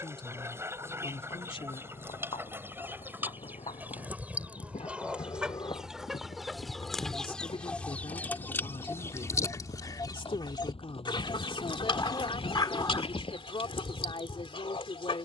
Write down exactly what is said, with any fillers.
Really fortunate. Still able to go. So the poor applicant which had dropped his eyes as though he were